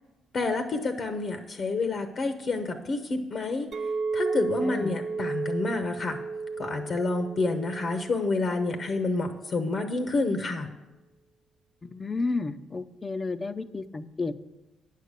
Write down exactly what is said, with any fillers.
แต่ละกิจกรรมเนี่ยใช้เวลาใกล้เคียงกับที่คิดไหมถ้าเกิดว่ามันเนี่ยต่างกันมากอะค่ะก็อาจจะลองเปลี่ยนนะคะช่วงเวลาเนี่ยให้มันเหมาะสมมากยิ่งขึ้นค่ะ อาโอเคเลยได้วิธีสังเกต